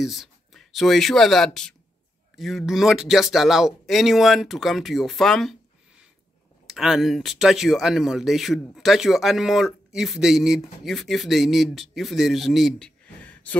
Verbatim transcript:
So ensure that you do not just allow anyone to come to your farm and touch your animal. They should touch your animal if they need, if if they need, if there is need. So